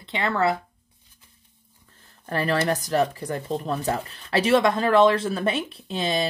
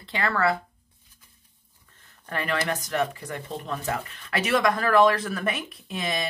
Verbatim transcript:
the camera. And I know I messed it up because I pulled ones out. I do have one hundred dollars in the bank in